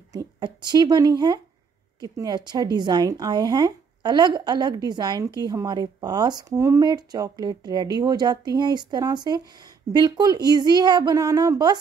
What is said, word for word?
कितनी अच्छी बनी है, कितने अच्छा डिज़ाइन आए हैं। अलग अलग डिज़ाइन की हमारे पास होममेड चॉकलेट रेडी हो जाती हैं इस तरह से। बिल्कुल इजी है बनाना, बस